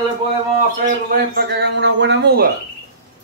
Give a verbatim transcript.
le podemos hacer, Rubén, para que hagan una buena muda?